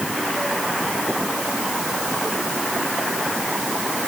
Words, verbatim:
(no speech)